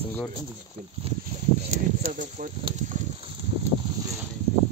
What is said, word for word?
Siriit sadaqat.